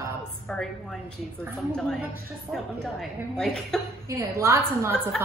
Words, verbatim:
Sorry, wine cheese with some dying. No, I'm dying. Like, anyway, lots and lots of fun.